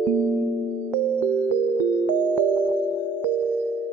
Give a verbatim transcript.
(no speech)